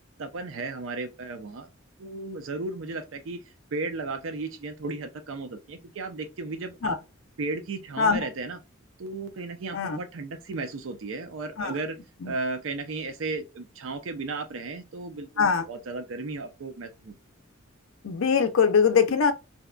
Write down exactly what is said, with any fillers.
तपन है हमारे अ, वहाँ, तो ज़रूर मुझे लगता है कि पेड़ लगाकर ये चीज़ें थोड़ी हद तक कम हो सकती हैं क्योंकि आप देखती होंगी जब हाँ, आप पेड़ की छाँव में हाँ, रहते हैं ना, तो कहीं न कहीं आपको हाँ, बहुत ठंडक-सी महसूस होती है और हाँ, अगर अ, हुँ, कहीं न कहीं ऐसे छाँव के बिना आप रहें, तो बिल्कुल हाँ, बहुत ज़्यादा गर्मी आपको महसूस होगी। बिल्कुल, बिल्कुल देखिए ना